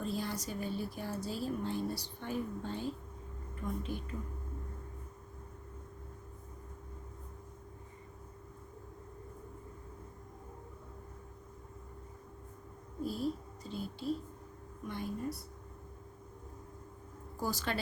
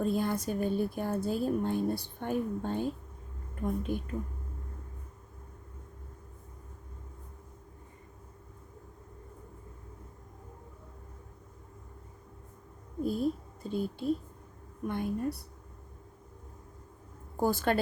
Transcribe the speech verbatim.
और यहाँ से वैल्यू क्या आ जाएगी, minus five by twenty two. E three T minus cos का